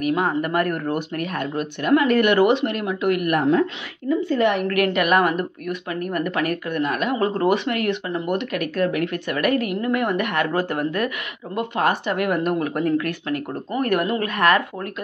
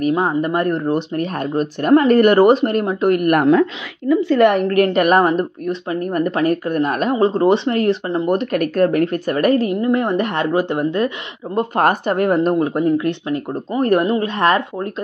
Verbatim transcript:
தெரியுமா, அந்த மாதிரி ஒரு ரோஸ்மெரி ஹேர் க்ரோத் சிரம். அண்ட் இதில் ரோஸ்மெரி மட்டும் இல்லாமல் இன்னும் சில இன்க்ரீடியன்ட் எல்லாம் வந்து யூஸ் பண்ணி வந்து பண்ணியிருக்கிறதுனால உங்களுக்கு ரோஸ்மெரி யூஸ் பண்ணும்போது கிடைக்கிற பெனிஃபிட்ஸை விட இது இன்னுமே வந்து ஹேர் க்ரோத்தை வந்து ரொம்ப ஃபாஸ்ட்டாகவே வந்து உங்களுக்கு வந்து இன்க்ரீஸ் பண்ணி கொடுக்கும். இது வந்து உங்களுக்கு ஹேர் ஃபாலிகல்